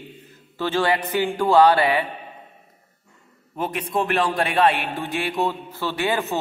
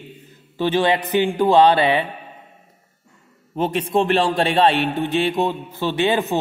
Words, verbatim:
तो जो x into are है वो किसको बिलोंग करेगा, आई इंटू जे को। So therefore